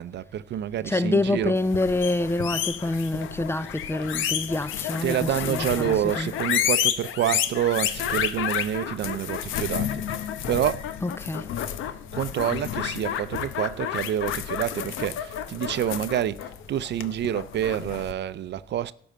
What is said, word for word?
per cui magari cioè devo giro... prendere le ruote con chiodate per il, per il ghiaccio? Te la danno già loro, se prendi il quattro per quattro anziché le gomme da neve ti danno le ruote chiodate, però okay. controlla che sia quattro per quattro e che abbia le ruote chiodate, perché ti dicevo magari tu sei in giro per la costa